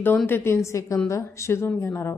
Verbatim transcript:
दोन ते तीन सेकंद शिजवून घेणार आहोत.